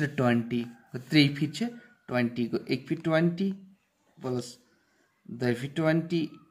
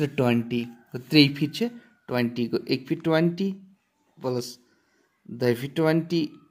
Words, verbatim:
twenty त्रे fit तट्वेंटी को एक फिट ट्वेंटी प्लस दो फिट ट्वेंटी